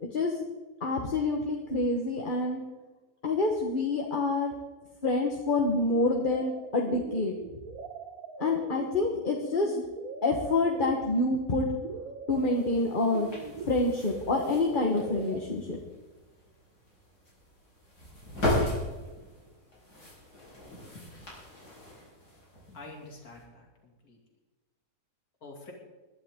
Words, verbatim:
which is absolutely crazy. And I guess we are friends for more than a decade. And I think it's just effort that you put to maintain a friendship or any kind of relationship. I understand that completely. Perfect.